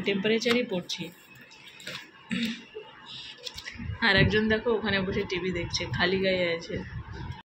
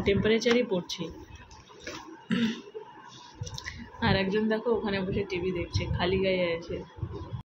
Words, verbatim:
টেম্পারেচারই পড়ছি। আর একজন দেখো ওখানে বসে টিভি দেখছে, খালি গায়ে আছে।